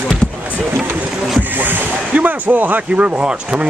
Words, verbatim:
You might as well Hockey Riverhawks coming